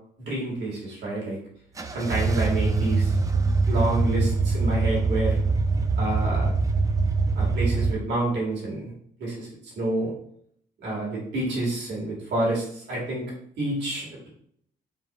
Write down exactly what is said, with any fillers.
dream places, right? Like sometimes I make these long lists in my head where uh, uh, places with mountains and places with snow, uh, with beaches and with forests. I think each